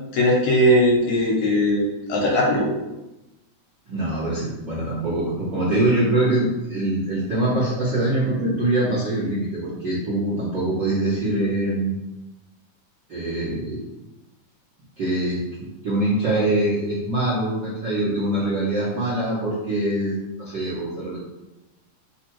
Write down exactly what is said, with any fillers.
tienes que, que- que atacarlo. No, pero sí, bueno, tampoco. Como, como te digo, yo creo que el, el, el tema pas- hace daño cuando tú ya pasas un límite, porque tú tampoco podés decir eh, eh, que, que, que un hincha es, es malo, ¿cachai? O que una rivalidad es mala porque, no sé, pues, de repente.